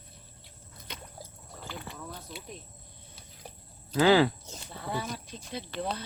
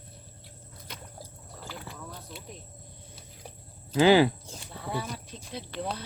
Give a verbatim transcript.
বড় মাছ ওঠে হুম তারা আমার ঠিকঠাক দেওয়া